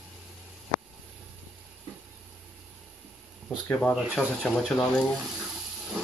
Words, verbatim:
उसके बाद अच्छा से चम्मच चला लेंगे।